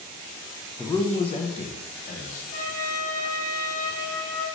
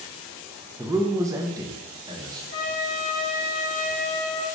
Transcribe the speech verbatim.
The room was empty, and